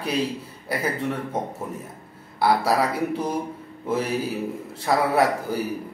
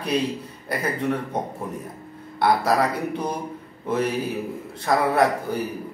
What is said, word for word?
এই এক একজনের পক্ষ নিয়ে, আর তারা কিন্তু ওই সারা রাত ওই